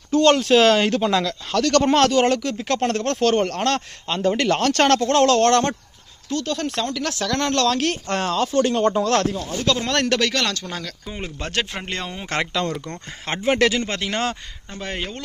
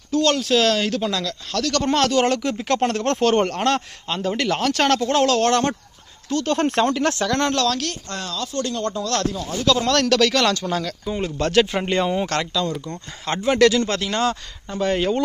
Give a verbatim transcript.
Two Waals இது பண்ணாங்க. அதுக்கப்புறமா அது ஓரளவுக்கு பிக்கப் பண்ணதுக்கப்புறம் ஃபோர் வால். ஆனால் அந்த வண்டி லான்ச் ஆனப்போ கூட அவ்வளோ ஓடாமல் டூ தௌசண்ட் செவன்டீனில் செகண்ட் ஹேண்டில் வாங்கி ஆஃப் ரோடிங்கில் ஓட்டவங்க தான் அதிகம். அதுக்கப்புறமா தான் இந்த பைக்காக லான்ச் பண்ணாங்க. உங்களுக்கு பட்ஜெட் ஃப்ரெண்ட்லியாகவும் கரெக்டாகவும் இருக்கும். அட்வான்டேஜ்னு பார்த்தீங்கன்னா நம்ம எவ்வளோ